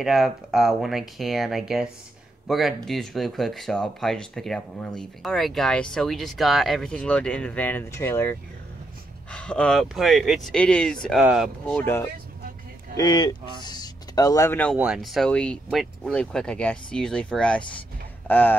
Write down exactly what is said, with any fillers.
it up uh, when I can, I guess. We're going to have to do this really quick, so I'll probably just pick it up when we're leaving. Alright guys, so we just got everything loaded in the van and the trailer. Uh, it's, it is, uh, hold up. It's eleven oh one, so we went really quick, I guess, usually for us. Uh,